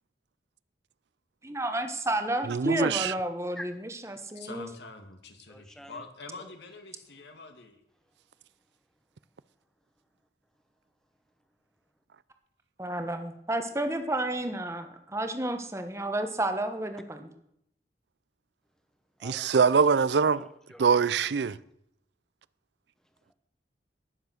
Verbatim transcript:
این آقای صلاح کیه ریمووش بالا آوردید سلام میشناسید؟ ترنم چطوری؟ روشن با امادی بنویس دیگه امادی. بله پس بده پایین حاج محسنی آقای صلاح رو بده پایین. این سلا به نظرم داعشیه.